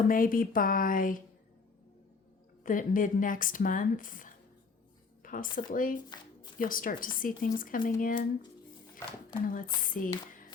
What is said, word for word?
maybe by the mid next month, possibly, you'll start to see things coming in. And let's see.